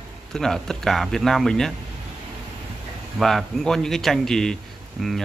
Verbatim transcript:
tức là tất cả Việt Nam mình nhé. Và cũng có những cái tranh thì